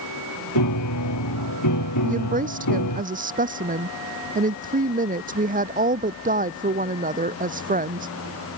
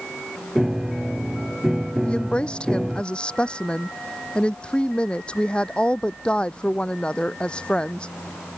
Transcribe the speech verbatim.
We embraced him as a specimen, and in three minutes we had all but died for one another as friends.